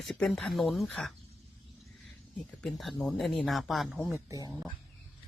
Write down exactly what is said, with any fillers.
จะเป็นถนนค่ะนี่ก็เป็นถนนอันนี้หน้าบ้านของแม่แตงเนาะ